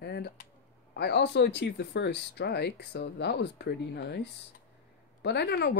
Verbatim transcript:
And I also achieved the first strike, so that was pretty nice. But I don't know